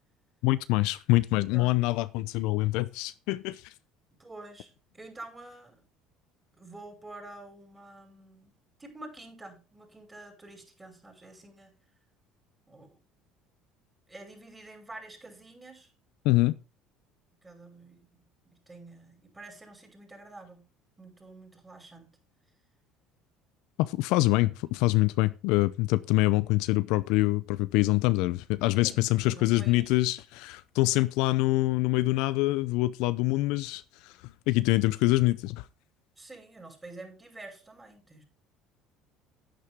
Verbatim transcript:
Muito mais, muito mais. Não há nada a acontecer no Alentejo. Pois, eu então eh, vou para uma. Tipo uma quinta, uma quinta turística, sabes? É assim, eh, é dividida em várias casinhas, Uhum. cada, e, tem, eh, e parece ser um sítio muito agradável, muito, muito relaxante. Ah, f- faz bem, f- faz muito bem. Uh, ta- também é bom conhecer o próprio, o próprio país onde estamos. Às ve- às vezes Sim, pensamos que as o nosso coisas país. bonitas estão sempre lá no, no meio do nada, do outro lado do mundo, mas aqui também temos coisas bonitas. Sim, o nosso país é muito diverso também. Tens